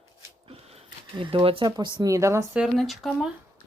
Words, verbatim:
І доця поснідала сирничками.